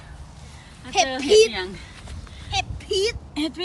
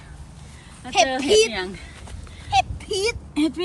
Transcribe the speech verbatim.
เจอเห็ดอย่างเห็ดพีช